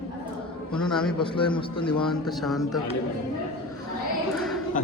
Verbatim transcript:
म्हणून आम्ही बसलोय मस्त निवांत शांत.